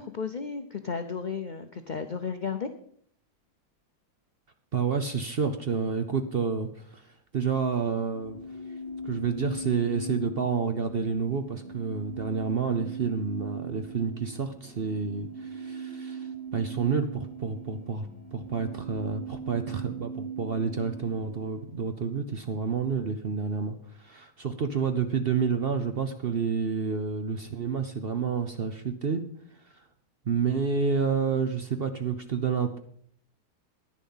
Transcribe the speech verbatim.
Proposé, que tu as adoré, euh, que tu adoré regarder? Bah ouais, c'est sûr. Tu- euh, écoute, euh, déjà, euh, ce que je vais te dire, c'est essayer de pas en regarder les nouveaux parce que dernièrement, les films, euh, les films qui sortent, c'est, bah, ils sont nuls pour, pour, pour, pour, pour pas être, euh, pour pas être, bah, pour, pour aller directement droit, droit au but. Ils sont vraiment nuls, les films dernièrement. Surtout, tu vois, depuis deux mille vingt, je pense que les, euh, le cinéma, c'est vraiment, ça a chuté. Mais euh, je sais pas, tu veux que je te donne un